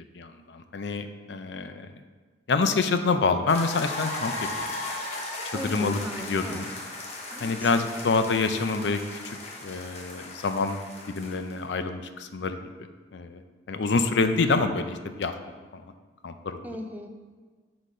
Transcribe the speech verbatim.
bir yandan. Hani, eee, ya, nasıl yaşadığına bağlı. Ben mesela eskiden kamp yapıyordum. Çadırımı alıp gidiyordum. Hani, birazcık doğada yaşamın böyle küçük, eee, zaman dilimlerine ayrılmış kısımları gibi. Eee, hani, uzun süreli değil ama böyle, işte, bir haftalık falan kamplar Hı oluyordu. hı.